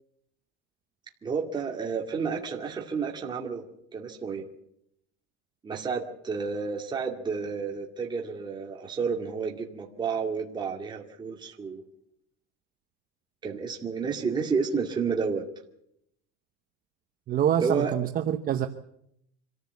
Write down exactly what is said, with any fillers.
اللي هو بتاع آه، فيلم اكشن، اخر فيلم اكشن عمله كان اسمه ايه؟ ما ساعد آه، ساعد آه، تاجر آه، اصر ان هو يجيب مطبعة ويطبع عليها فلوس، وكان اسمه إيه؟ ناسي ناسي اسم الفيلم دوت. اللي هو اللي سف- هو كان بيسافر كذا.